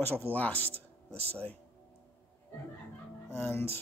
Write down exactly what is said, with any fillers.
myself last, let's say. And